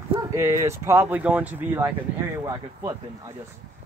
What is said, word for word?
is probably going to be like an area where I could flip, and I just